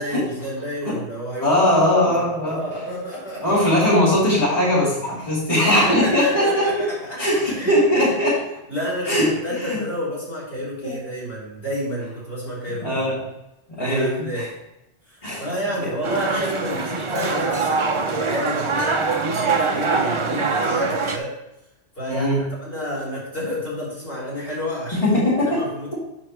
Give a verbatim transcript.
اه اه اه اه في الاخر ما وصلتش لحاجه بس اتحفزت يعني. لا انا كنت في ثالثه ثانوي وبسمع كايروكي دايما دايما كنت بسمع كايروكي اه مش عارف ايوه. ليه. فيعني والله انا شايف ان الموسيقى فعلا ليها تاثير قوي في اي حد بيغني وبيسمع، فاهم؟ فيعني أمم. اتمنى انك ت- تفضل تسمع اغاني حلوه عشان تبقى في المود